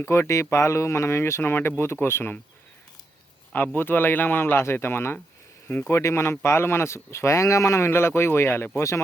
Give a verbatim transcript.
ఇంకోటి పాలు మనం ఏం చేస్తున్నామంటే బూతుకు వస్తున్నాం, ఆ బూత్ వల్ల ఇలా మనం లాస్ అవుతామన్నా. ఇంకోటి మనం పాలు మన స్వయంగా మనం ఇండ్లలోకి పోయి పోయాలి, పోసే